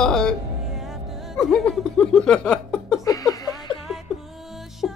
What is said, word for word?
god.